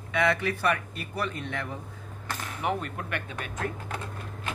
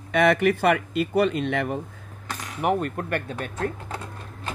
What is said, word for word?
uh, clips are equal in level. Now we put back the battery.